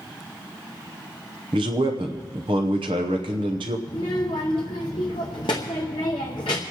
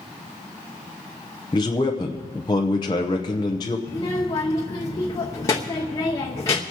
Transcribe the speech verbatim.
He's a weapon upon which I reckoned until... No one, because he got to play eggs.